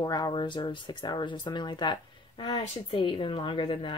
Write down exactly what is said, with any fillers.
four hours or six hours or something like that. I should say even longer than that.